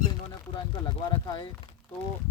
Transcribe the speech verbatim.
इन्होंने पूरा इनका लगवा रखा है। तो